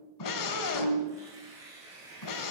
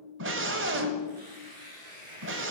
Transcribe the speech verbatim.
(no speech)